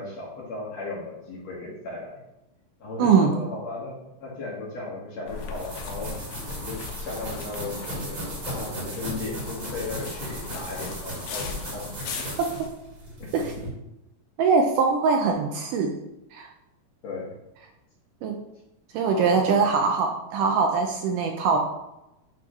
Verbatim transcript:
小，不知道还有没有机会可以再来。然后我就想说，好吧，那那既然都这样，我就下去泡。然后我就下到那个然后可能就是也不被那个雪打一点，对，而且风会很刺，对，对，所以我觉得觉得好好好好在室内泡